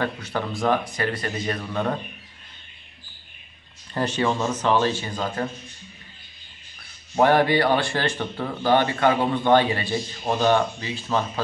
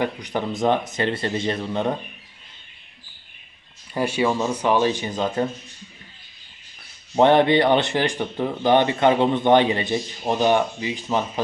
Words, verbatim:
kuşlarımıza servis edeceğiz bunları. Her şey onların sağlığı için zaten. Bayağı bir alışveriş tuttu. Daha bir kargomuz daha gelecek. O da büyük ihtimal